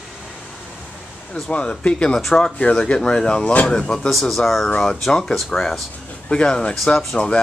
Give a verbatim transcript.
I just wanted to peek in the truck here. They're getting ready to unload it, but this is our uh, Juncus grass. We got an exceptional value.